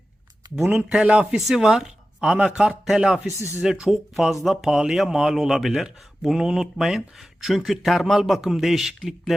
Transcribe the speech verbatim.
Bunun telafisi var. Anakart telafisi size çok fazla pahalıya mal olabilir. Bunu unutmayın. Çünkü termal bakım değişiklikleri